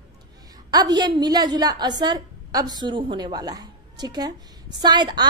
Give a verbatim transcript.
अब ये मिला जुला असर अब शुरू होने वाला है, ठीक है। शायद